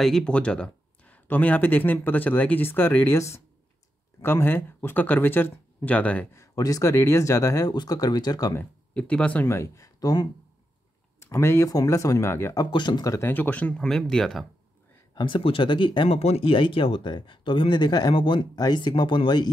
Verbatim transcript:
आएगी बहुत ज़्यादा। तो हमें यहाँ पे देखने में पता चल रहा है कि जिसका रेडियस कम है उसका कर्वेचर ज़्यादा है, और जिसका रेडियस ज़्यादा है उसका कर्वेचर कम है। इतनी बात समझ में आई। तो हम हमें ये फॉर्मूला समझ में आ गया। अब क्वेश्चन करते हैं। जो क्वेश्चन हमें दिया था, हमसे पूछा था कि एम अपॉन ई आई क्या होता है। तो अभी हमने देखा M upon I sigma upon Y